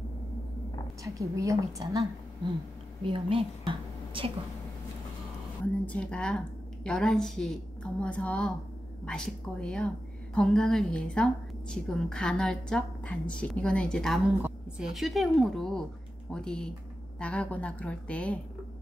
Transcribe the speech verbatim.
자기 위험 있잖아. 응, 위험해. 아, 최고. 이거는 제가 열한 시 넘어서 마실 거예요. 건강을 위해서 지금 간헐적 단식. 이거는 이제 남은 거. 이제 휴대용으로 어디 나가거나 그럴 때